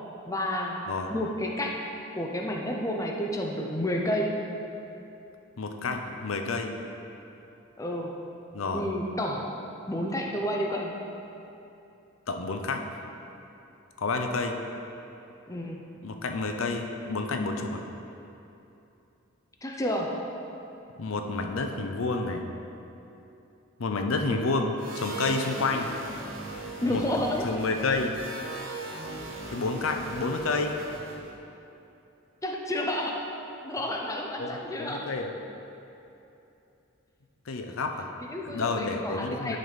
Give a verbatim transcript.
Và Rồi, một cái cạnh của cái mảnh đất vuông này tôi trồng được mười cây. một cạnh mười cây. Ừ. Rồi, Thì tổng bốn cạnh tôi bao nhiêu cây? tổng bốn cạnh có bao nhiêu cây? Ừ. Một cạnh mười cây, bốn cạnh bốn chục à? Chắc chưa? Một mảnh đất hình vuông này, một mảnh đất hình vuông trồng cây xung quanh, trồng mười cây thì bốn cạnh bốn mươi cây. Chắc chưa? Đó là chắc chưa? Cây, cây ở góc à? Đâu để để